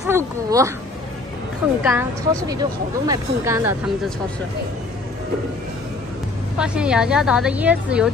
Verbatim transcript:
复古碰柑，超市里就好多卖碰柑的，他们这超市。发现雅加达的椰子有